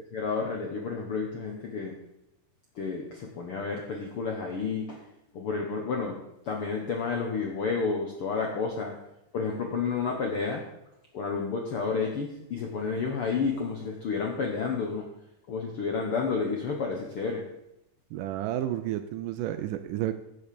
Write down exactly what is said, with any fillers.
Grado de realidad. Yo, por ejemplo, he visto gente que, que, que se pone a ver películas ahí, o por ejemplo, bueno, también el tema de los videojuegos, toda la cosa. Por ejemplo, ponen una pelea con algún boxeador X y se ponen ellos ahí como si le estuvieran peleando, ¿no? Como si estuvieran dándole, y eso me parece chévere. Claro, porque ya tenemos esa, esa, esa